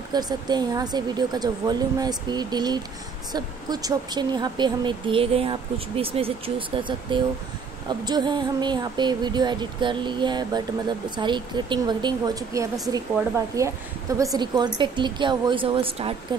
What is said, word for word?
कर सकते हैं। यहाँ से वीडियो का जो वॉल्यूम है, स्पीड, डिलीट, सब कुछ ऑप्शन यहाँ पे हमें दिए गए हैं। आप कुछ भी इसमें से चूज़ कर सकते हो। अब जो है हमें यहाँ पे वीडियो एडिट कर ली है, बट मतलब सारी कटिंग वटिंग हो चुकी है, बस रिकॉर्ड बाकी है। तो बस रिकॉर्ड पे क्लिक किया, वॉइस ओवर स्टार्ट कर